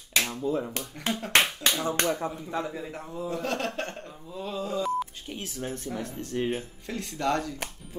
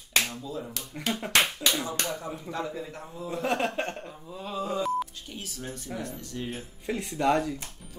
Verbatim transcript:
amor, amor. Amor, aquela pintada pela amor. Amor. Acho que é isso, né? Você mais é. deseja. Felicidade.